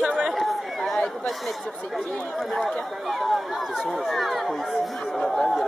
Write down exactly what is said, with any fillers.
Ah ouais. Ah, il ne peut pas se mettre sur ses pieds. Attention, je vais trop ici, sur la balle.